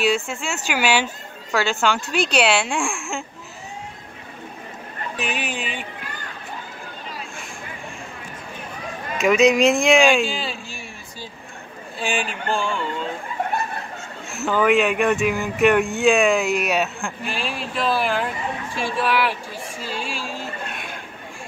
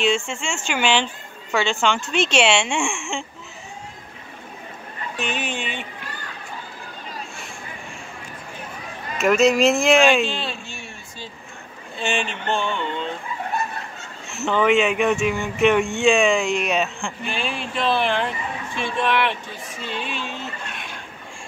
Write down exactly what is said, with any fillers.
Use this instrument for the song to begin. Go, Damien, yay! I can't use it anymore. Oh yeah, go, Damien, go, yay! Very dark, too dark to see.